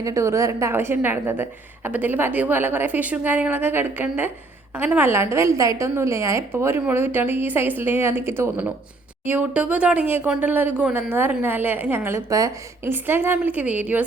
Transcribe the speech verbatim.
അതിന് ടൂർ വരേണ്ട ആവശ്യം ഉണ്ടായിരുന്നത്. അപ്പോൾ ഇതിൽ പതിവ് പോലെ കുറേ ഫിഷും കാര്യങ്ങളൊക്കെ കിടക്കേണ്ട, അങ്ങനെ വല്ലാണ്ട് വലുതായിട്ടൊന്നുമില്ല. ഞാൻ എപ്പോൾ വരുമ്പോൾ വിറ്റാണ് ഈ സൈസിൽ എനിക്ക് തോന്നുന്നു. യൂട്യൂബ് തുടങ്ങിക്കൊണ്ടുള്ളൊരു ഗുണം എന്ന് പറഞ്ഞാൽ ഞങ്ങളിപ്പോൾ ഇൻസ്റ്റാഗ്രാമിലേക്ക് വീഡിയോസ്